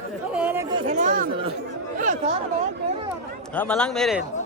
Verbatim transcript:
Waalaikumsalam. Ha, malang meron.